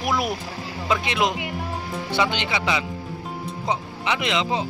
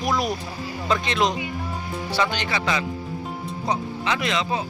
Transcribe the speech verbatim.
puluh per kilo satu ikatan. Kok anu ya, kok